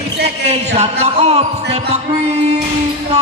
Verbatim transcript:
Second shot, lock up, step back,